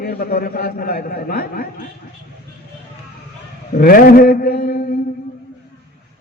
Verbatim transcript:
बतौर खास मुलाहिज़ा फरमाएं। रह गए